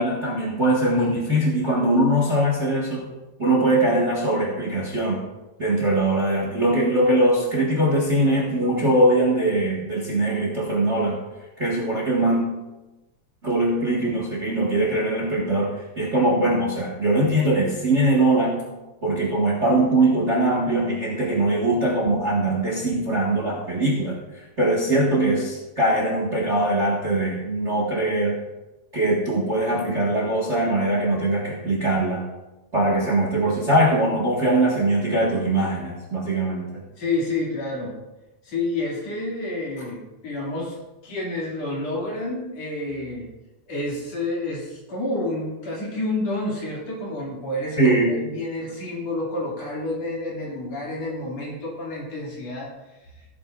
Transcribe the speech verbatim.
también puede ser muy difícil y cuando uno no sabe hacer eso, uno puede caer en la sobreexplicación dentro de la obra de arte. Lo que, lo que los críticos de cine mucho odian de, del cine de Christopher Nolan, que se supone que el man todo lo explica y no sé qué, y no quiere creer en el espectador. Y es como, bueno, o sea, yo no entiendo en el cine de Nolan, porque como es para un público tan amplio, hay gente que no le gusta como andar descifrando las películas. Pero es cierto que es caer en un pecado del arte de no creer que tú puedes aplicar la cosa de manera que no tengas que explicarla para que se muestre por sí, ¿sabes? Como no confiar en la semiótica de tus imágenes, básicamente. Sí, sí, claro. Sí, es que, eh, digamos, quienes lo logran, eh, es, es como un, casi que un don, ¿cierto? Como el poder escoger Sí. bien el símbolo, colocarlo en el, en el lugar, en el momento, con la intensidad.